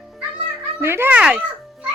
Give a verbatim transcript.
মিঠাই